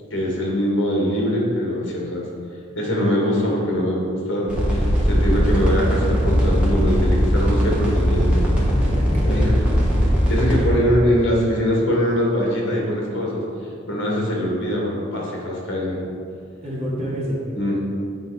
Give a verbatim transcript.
que es el mismo del libre, pero hacia atrás. Ese no me gusta porque no me gusta sentirme que me voy a casar con todo el mundo, tiene que estar uno siempre conmigo. Ese que ponen en las oficinas, ponen unas vallitas y pones cosas, pero no, a veces se le olvida, papá se casca el... El golpe a mí sí. Mm.